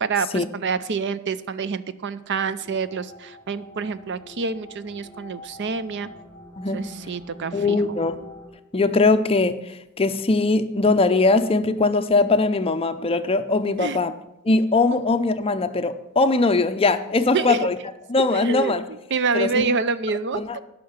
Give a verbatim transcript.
para pues Sí, cuando hay accidentes, cuando hay gente con cáncer, los, hay, por ejemplo, aquí hay muchos niños con leucemia, entonces ujú. sí, toca Uy, fijo. no. Yo creo que, que sí donaría siempre y cuando sea para mi mamá, pero creo, o mi papá, y o, o mi hermana, pero, o mi novio, ya, esos cuatro, ya, no más, no más. Mi mami Pero me sí, dijo lo mismo.